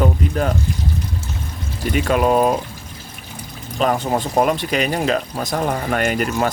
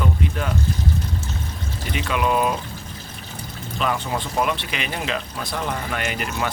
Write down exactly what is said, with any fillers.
atau tidak. Jadi kalau langsung masuk kolam sih kayaknya nggak masalah. Nah yang jadi